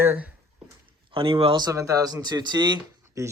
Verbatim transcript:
Honeywell seven thousand two T.